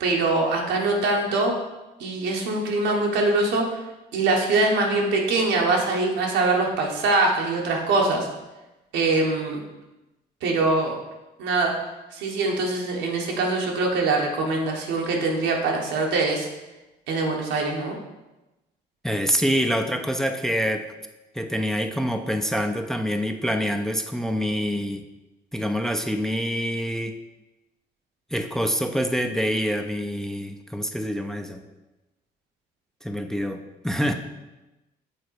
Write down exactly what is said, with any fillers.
pero acá no tanto y es un clima muy caluroso y la ciudad es más bien pequeña, vas a ir más a ver los paisajes y otras cosas. Em, pero nada, sí, sí, entonces en ese caso yo creo que la recomendación que tendría para hacerte es, es de Buenos Aires, ¿no? Eh, sí, la otra cosa que, que tenía ahí como pensando también y planeando es como mi, digámoslo así, mi, el costo pues de, de ida, mi, ¿cómo es que se llama eso? Se me olvidó.